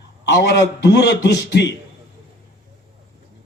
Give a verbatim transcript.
ಅವರ ದೂರದೃಷ್ಟಿ